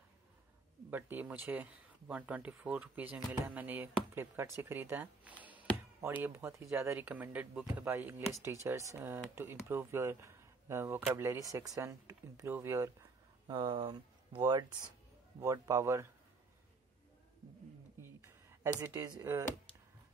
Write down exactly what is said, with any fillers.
But ये मुझे one twenty four rupees में मिला है। मैंने ये फ्लिपकार्ट से ख़रीदा है और ये बहुत ही ज़्यादा रिकमेंडेड बुक है by English teachers to improve your vocabulary section, to improve your words, word power, as it is uh,